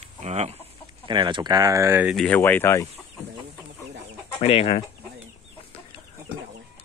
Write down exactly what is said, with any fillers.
Đó. Cái này là sò ca đi theo quay thôi. Mấy đen hả?